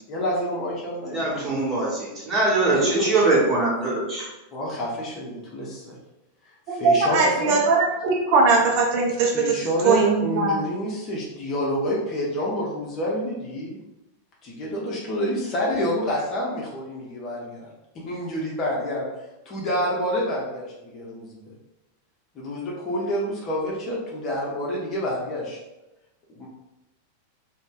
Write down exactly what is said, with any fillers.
یه لحظه رو مایک هم یا تو بازیت نه داداش چه چیو ول کنم داداش واقعا خفه شدی طول استای فیشال ادبیات رو کلیک کنم به خاطر اینکه داشت به تو توین اونجوری نیستش. دیالوگای پدرام با روزبه میدیدی دیگه داداش تو داری سر یارو قسم میخوری میگه برگرد اینجوری برگرد تو درباره برگشت دیگه. روزبه روزبه کل روز کاور کرد تو درباره دیگه برگشت